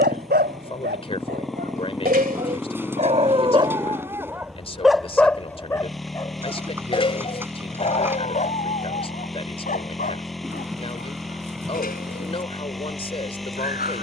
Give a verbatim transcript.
Follow me carefully, or I may get confused about exactly where. And so for the second alternative, I spent here only fifteen hundred out of the three thousand. That is only half. Now you... Oh, you know how one says the wrong thing